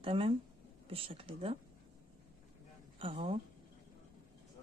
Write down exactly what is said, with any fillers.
تمام بالشكل ده اهو.